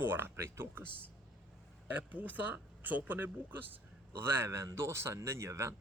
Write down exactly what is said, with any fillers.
Ora prej tokës, e putha copën e bukës dhe e vendosa në një vend